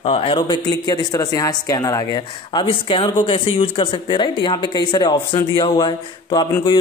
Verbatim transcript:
Arrow पे click किया तो इस तरह से यहाँ स्कैनर आ गया। अब इस स्कैनर को कैसे यूज कर सकते हैं, राइट। यहाँ पे कई सारे ऑप्शन दिया हुआ है, तो आप इनको